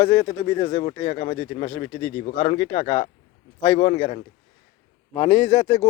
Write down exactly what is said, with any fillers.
জায়গাতে তো বিদেশ যাবো টাকা কামাই দুই তিন মাসের ভিত্তি দিয়ে দিব, কারণ কি টাকা পাইব অন গ্যারান্টি। মানে যাতে